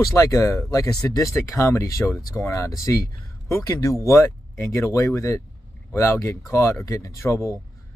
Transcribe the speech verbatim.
It's like a like a sadistic comedy show that's going on to see who can do what and get away with it without getting caught or getting in trouble.